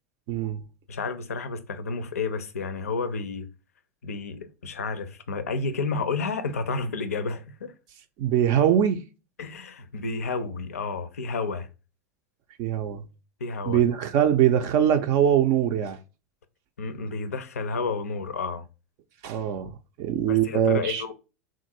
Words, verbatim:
امم. مش عارف بصراحة بستخدمه في ايه، بس يعني هو بي بي مش عارف، ما اي كلمة هقولها انت هتعرف الإجابة. بيهوي. بيهوي، اه في هوا. في هوا. في هوا. بيدخل بيدخل لك هوا ونور يعني. م- بيدخل هوا ونور، اه. اه بس ال- يا ترى ايه هو؟